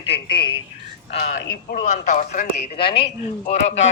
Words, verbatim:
ఏంటంటే ఇప్పుడు అంత అవసరం లేదు కానీ పూర్వకాలం